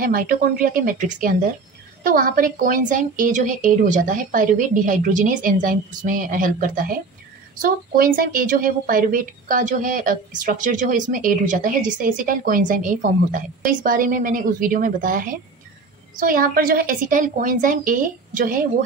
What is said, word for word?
है माइटोकॉन्ड्रिया के मैट्रिक्स के अंदर, तो वहाँ पर एक कोएंजाइम ए जो है ऐड हो जाता है, पायरुवेट डिहाइड्रोजिनेज एंजाइम उसमें हेल्प करता है। सो कोएंजाइम ए जो है वो पायरुवेट का जो है स्ट्रक्चर जो है इसमें ऐड हो जाता है, जिससे एसिटाइल कोएंजाइम ए फॉर्म होता है। तो इस बारे में मैंने उस वीडियो में बताया है। सो so, यहाँ पर जो है एसिटाइल कोएंजाइम ए जो है वो